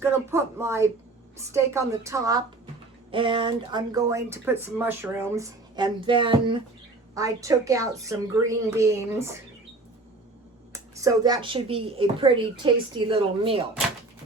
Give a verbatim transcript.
Gonna put my steak on the top, and I'm going to put some mushrooms, and then I took out some green beans, so that should be a pretty tasty little meal.